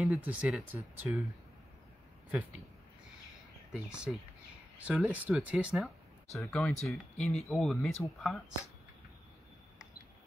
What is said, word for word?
intended to set it to two fifty D C. So let's do a test now. So going to any all the metal parts,